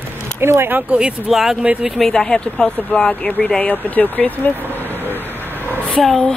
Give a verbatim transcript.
Anyway, Uncle, it's Vlogmas, which means I have to post a vlog every day up until Christmas. So